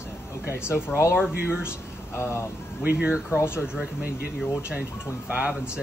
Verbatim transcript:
Okay, so for all our viewers, um, we here at Crossroads recommend getting your oil change between five and seven